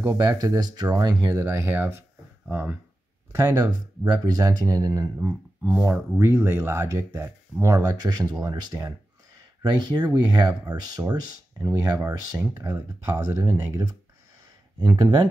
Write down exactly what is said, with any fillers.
Go back to this drawing here that I have, um, kind of representing it in a more relay logic that more electricians will understand. Right here we have our source and we have our sink. I like the positive and negative. In convention,